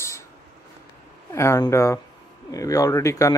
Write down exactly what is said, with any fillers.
and uh, we already connect